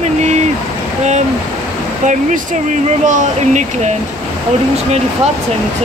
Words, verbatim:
ähm, beim Mystery River im Nickland. Aber du musst mir die Fahrzeit